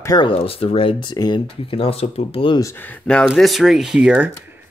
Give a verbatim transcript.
parallels, the reds, and you can also put blues. Now this right here